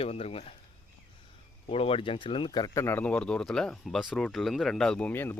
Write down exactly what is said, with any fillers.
வந்துருங்க. பூலவாடி ஜங்ஷன்லேருந்து கரெக்டாக நடந்து போகிற தூரத்தில் பஸ் ரூட்லேருந்து ரெண்டாவது பூமியாக இந்த